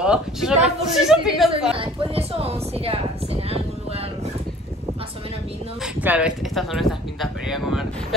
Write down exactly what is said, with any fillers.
Yo después de eso vamos a ir a cenar a algún lugar más o menos lindo. Claro, estas son nuestras pintas para ir a comer.